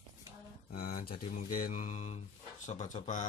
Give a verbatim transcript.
Nah, jadi mungkin sobat-sobat